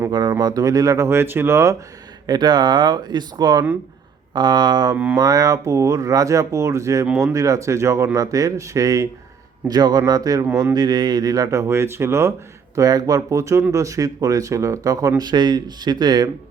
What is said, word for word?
করার মাধ্যমে লীলাটা হয়েছিল। এটা ইসকন মায়াপুর রাজাপুর যে মন্দির আছে জগন্নাথের, সেই জগন্নাথের মন্দিরে এই লীলাটা হয়েছিল। তো একবার প্রচণ্ড শীত পড়েছিল, তখন সেই শীতে